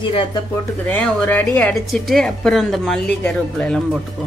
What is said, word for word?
ஜீரகத்தை போட்டுக்கிறேன். ஒரு அடி அடிச்சிட்டு அப்புறம் இந்த மல்லி கருவேப்பிலை எல்லாம் போட்டுக்குவோம்.